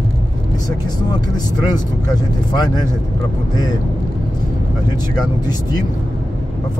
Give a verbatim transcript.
Isso aqui são aqueles trânsitos que a gente faz, né, gente? Pra poder a gente chegar no destino.